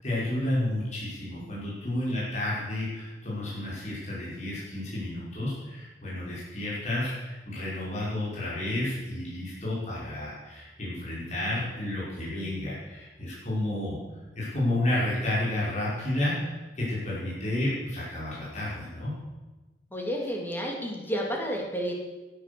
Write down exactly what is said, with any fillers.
te ayudan muchísimo. Cuando tú en la tarde tomas una siesta de diez, quince minutos, bueno, despiertas renovado otra vez y listo para enfrentar lo que venga. Es como es como una recarga rápida que te permite, pues, acabar la tarde, ¿no? Oye, genial. Y ya para despedir,